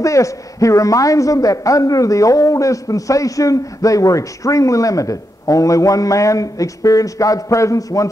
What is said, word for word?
this, he reminds them that under the old dispensation, they were extremely limited. Only one man experienced God's presence, one